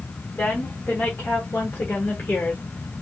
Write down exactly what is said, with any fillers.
Then the nightcap once again appeared.